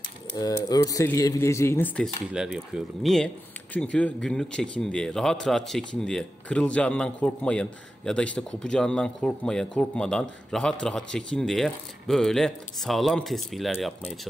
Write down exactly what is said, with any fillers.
e, örseleyebileceğiniz tesbihler yapıyorum. Niye? Çünkü günlük çekin diye, rahat rahat çekin diye, kırılacağından korkmayın ya da işte kopacağından korkmayın, korkmadan rahat rahat çekin diye böyle sağlam tesbihler yapmaya çalışıyorum.